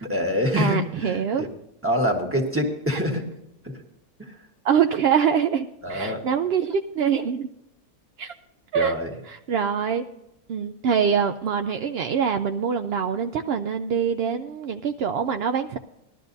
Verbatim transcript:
để À, hiểu. đó là một cái trick. Ok. Đó, Nắm cái trick này. rồi. Rồi. Ừ. Thì ờ, mình thì ý nghĩ là mình mua lần đầu nên chắc là nên đi đến những cái chỗ mà nó bán sẵn